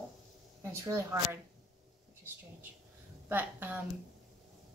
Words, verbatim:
And it's really hard, which is strange. But, um,